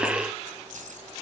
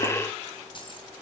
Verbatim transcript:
(no speech)